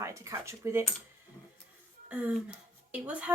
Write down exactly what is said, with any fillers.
try to catch up with it. Um, it was